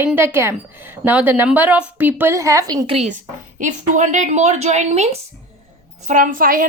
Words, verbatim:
in the camp. Now the number of people have increased. If two hundred more joined means from five hundred